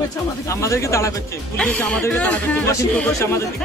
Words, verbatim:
আমাদেরকে তাড়া করছে, পুলিশ আমাদেরকে তাড়া করছে, মেশিন করছে আমাদেরকে।